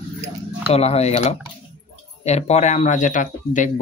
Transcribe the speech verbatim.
তোলা হয়ে গেল। এরপরে আমরা যেটা দেখব